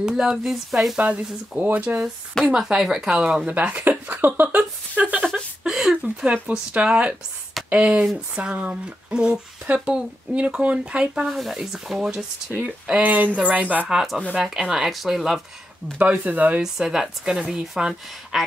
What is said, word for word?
Love this paper. This is gorgeous. With my favourite colour on the back, of course. Purple stripes. And some more purple unicorn paper. That is gorgeous too. And the rainbow hearts on the back. And I actually love both of those, so that's going to be fun.